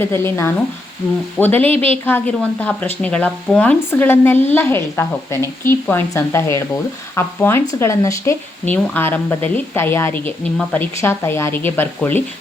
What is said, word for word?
ದಲ್ಲಿ ನಾನು ಓದಲೇಬೇಕಾಗಿರುವಂತಹ ಪ್ರಶ್ನೆಗಳ ಪಾಯಿಂಟ್ಸ್ಗಳನ್ನೆಲ್ಲ ಹೇಳ್ತಾ ಹೋಗ್ತೇನೆ. ಕೀ ಪಾಯಿಂಟ್ಸ್ ಅಂತ ಹೇಳ್ಬೋದು. ಆ ಪಾಯಿಂಟ್ಸ್ಗಳನ್ನಷ್ಟೇ ನೀವು ಆರಂಭದಲ್ಲಿ ತಯಾರಿಗೆ, ನಿಮ್ಮ ಪರೀಕ್ಷಾ ತಯಾರಿಗೆ ಬರ್ಕೊಳ್ಳಿ.